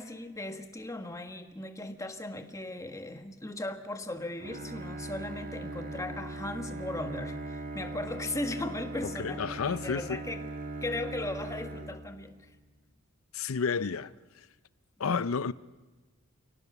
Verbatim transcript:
así, de ese estilo, no hay, no hay que agitarse, no hay que luchar por sobrevivir, sino solamente encontrar a Hans Boromir. Me acuerdo que se llama el Ok, personaje. ajá, De sí, sí. verdad que creo que lo vas a disfrutar también. Siberia. Ah, lo,